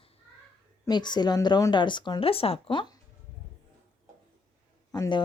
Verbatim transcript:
ಮಿಕ್ಸಿಲಿ ಒಂದು ರೌಂಡ್ ಆಡಿಸ್ಕೊಂಡ್ರೆ ಸಾಕು. ಒಂದೇ